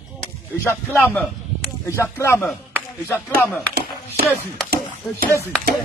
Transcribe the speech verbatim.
Et j'acclame, et j'acclame, et j'acclame Jésus, Jésus.